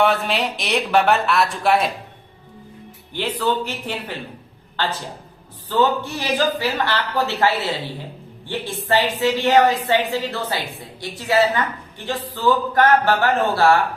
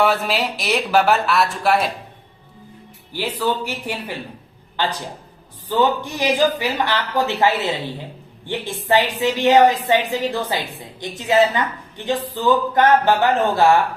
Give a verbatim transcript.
Pause में एक bubble आ चुका है। ये सोप की थिन फिल्म। अच्छा, सोप की ये जो फिल्म आपको दिखाई दे रही है, ये इस साइड से भी है और इस साइड से भी, दो साइड से। एक चीज याद रखना कि जो सोप का बबल होगा